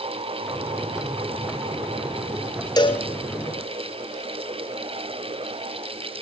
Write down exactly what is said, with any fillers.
(no speech)